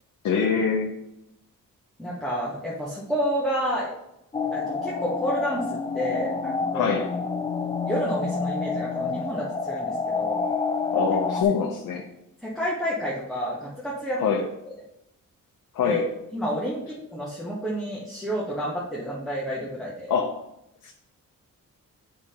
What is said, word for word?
ええ。なんか、やっぱそこが、えっと、結構ポールダンスって、なんかはい。こう、夜のお店のイメージが多分日本だと強いんですけど、結ああ、そう構せ、なんですね。世界大会とかガツガツやってて、はい。はい。で、今オリンピックの種目にしようと頑張ってる団体がいるぐらいで、あ、